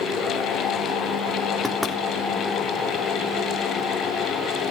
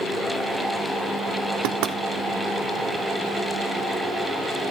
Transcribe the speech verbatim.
(no speech)